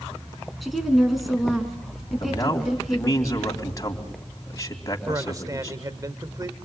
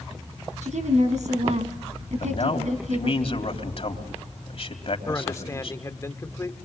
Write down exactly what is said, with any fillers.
She gave a nervous little laugh and picked no, up a bit of paper. No, it means a rough and tumble. I should back myself. Her understanding had been complete.